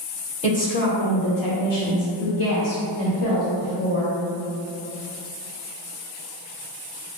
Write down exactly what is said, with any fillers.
It struck one of the technicians, who gasped and fell to the floor.